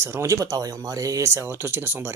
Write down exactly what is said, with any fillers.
Ronji batawa yung mare sa otos china sombar